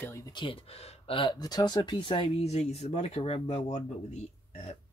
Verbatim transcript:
Billy the Kid. Uh, the toss-up piece I'm using is the Monica Rambeau one, but with the uh,